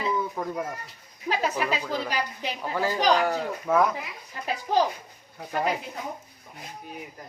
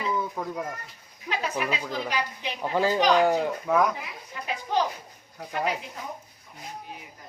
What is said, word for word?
পরিবার আছে মাতা সাতাশ পরিবার দেখ ওখানে সাতাশ কো সাতাশ দিতাম